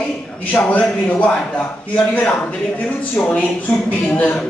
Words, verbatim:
diciamo l'Arduino guarda che arriveranno delle interruzioni sul pin